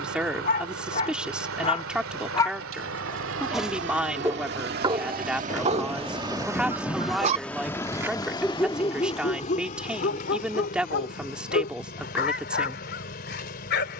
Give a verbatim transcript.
observe of a suspicious and untractable character, who can be mine, however, he added after a pause. Perhaps a rider like Frederick Metzengerstein may tame even the devil from the stables of Galifitzing.